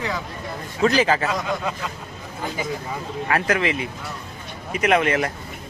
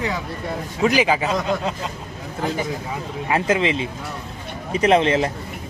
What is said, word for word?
कुठले काका? आंतरवेली. किती लावले याला?